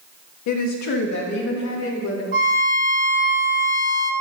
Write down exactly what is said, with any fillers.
It is true that even had England